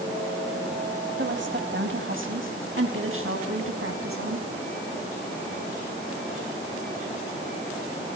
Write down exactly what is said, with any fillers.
Phyllis stepped down to Hustles and finished sheltering to practice golf.